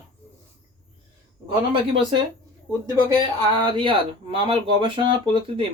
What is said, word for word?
ঘ নম্বর কি বলছে, উদ্দীপকে আরিয়ার মামার গবেষণা প্রযুক্তি